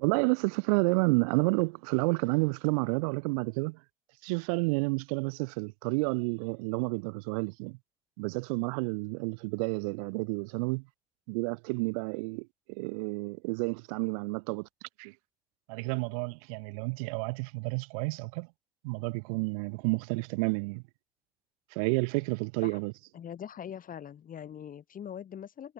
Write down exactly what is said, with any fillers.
والله بس الفكرة دايمًا أنا برضه في الأول كان عندي مشكلة مع الرياضة، ولكن بعد كده تكتشفي فعلًا إن هي المشكلة بس في الطريقة ال اللي هُم بيدرسوها لِك يعني، بالذات في المراحل ال اللي في البداية زي الإعدادي والثانوي، دي بقى بتبني بقى إيه، آآ إزاي أنتِ بتتعاملي مع المادة وبتفكري فيها. بعد كده الموضوع يعني لو أنتِ أوعتِ في مدرس كويس أو كده، الموضوع بيكون بيكون مختلف تمامًا يعني، فهي الفكرة في الطريقة صح، بس. هي دي حقيقة فعلًا، يعني في مواد مثلًا